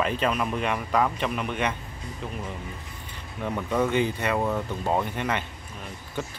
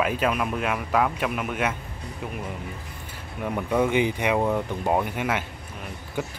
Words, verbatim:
bảy trăm năm mươi gam, tám trăm năm mươi gam. Nói chung là mình có ghi theo từng bộ như thế này. Kích